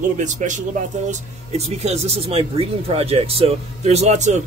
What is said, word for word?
little bit special about those, it's because this is my breeding project. So there's lots of